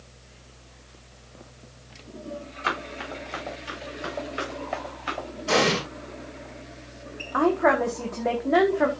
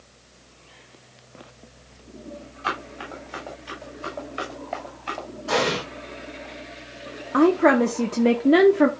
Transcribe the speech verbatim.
I promise you to make none from